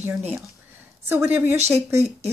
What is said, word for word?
your nail. So whatever your shape is,